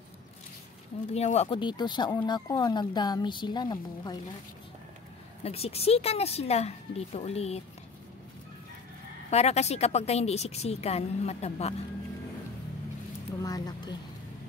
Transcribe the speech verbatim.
Yung ginawa ko dito sa una ko, nagdami sila, nabuhay lahat. Nagsiksikan na sila dito ulit. Para kasi kapag ka hindi siksikan, mataba. Lumalaki.